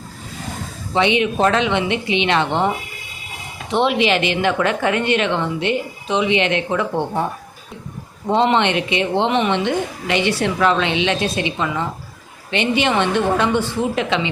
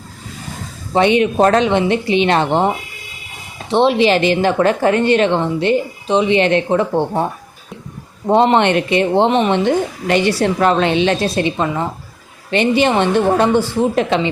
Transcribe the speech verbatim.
வயிறு குடல் வந்து க்ளீன் ஆகும். தோல்வியாதி இருந்தால் கூட கருஞ்சீரகம் வந்து தோல்வியாதியை கூட போகும். ஓமம் இருக்குது, ஓமம் வந்து டைஜஷன் ப்ராப்ளம் எல்லாத்தையும் சரி பண்ணும். வெந்தயம் வந்து உடம்பு சூட்டை கம்மி